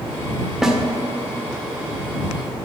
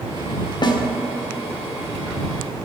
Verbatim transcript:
(no speech)